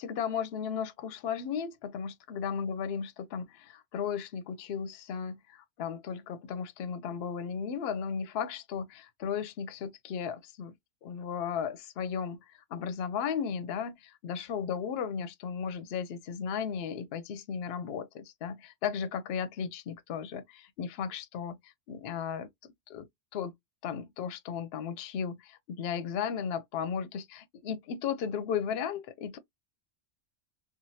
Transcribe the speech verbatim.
всегда можно немножко усложнить, потому что когда мы говорим, что там троечник учился там только потому, что ему там было лениво, но не факт, что троечник все-таки в, св- в своем образовании, да, дошел до уровня, что он может взять эти знания и пойти с ними работать, да. Так же, как и отличник тоже. Не факт, что а, т- т- то, там, то, что он там учил для экзамена, поможет. То есть и, и тот, и другой вариант, и